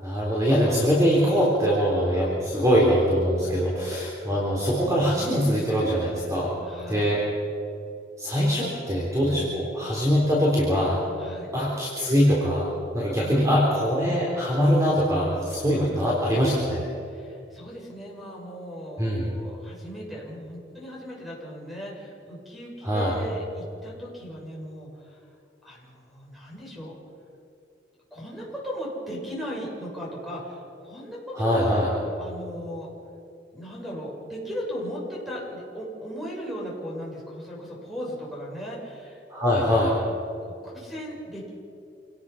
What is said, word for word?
なるほど。いや、でもそれで行こうって思うの、やっぱすごいなと思うんですけど、ま、あの、そこからはちねん続いてるわけじゃないですか。で、最初ってどうでしょう、こう始めた時は、あ、きついとか、なんか逆に、あ、これハマるなとか、そういうのってあありましたかね？そうですね、まあ、うん。もう初めて、もうほんとに初めてだったので、ウキウキはい。で行った時はね、もう、あの、なんでしょう、こんなこともできないのかとか、こんなことはいはい。が、あの、なんだろう、できると思ってたでお思えるような、こう、なんですか、それこそポーズとかがね、はいはい。こう、偶然でき